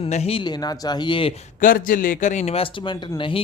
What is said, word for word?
नहीं लेना चाहिए, कर्ज लेकर इन्वेस्टमेंट नहीं